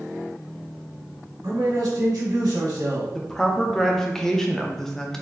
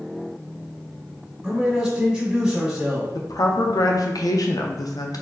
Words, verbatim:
Permit us to introduce ourselves. The proper gratification of the sentence.